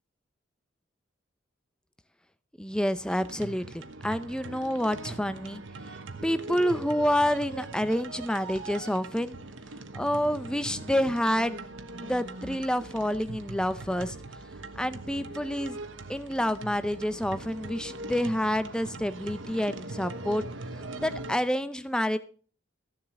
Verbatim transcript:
Yes, absolutely. And you know what's funny? People who are in arranged marriages often uh, wish they had the thrill of falling in love first, and people is in love marriages often wish they had the stability and support that arranged marriage